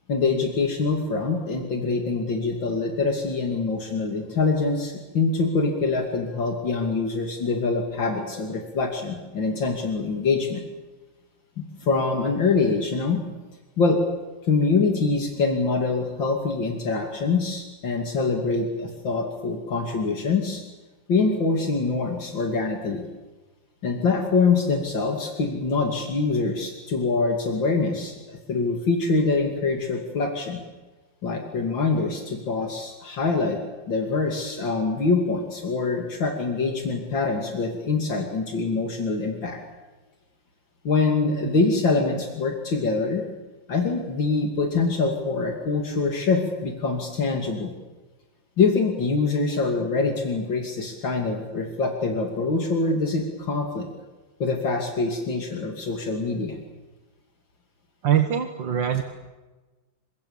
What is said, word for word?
In the educational front, integrating digital literacy and emotional intelligence into curricula could help young users develop habits of reflection and intentional engagement from an early age, you know? Well, communities can model healthy interactions and celebrate thoughtful contributions, reinforcing norms organically. And platforms themselves could nudge users towards awareness through features that encourage reflection, like reminders to pause, highlight diverse um, viewpoints, or track engagement patterns with insight into emotional impact. When these elements work together, I think the potential for a cultural shift becomes tangible. Do you think users are ready to embrace this kind of reflective approach, or does it conflict with the fast paced nature of social media? I think red